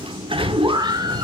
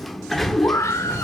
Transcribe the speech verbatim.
(no speech)